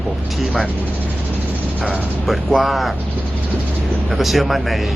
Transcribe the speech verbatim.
ผมที่มันเปิดกว้างแล้วก็เชื่อมั่นใน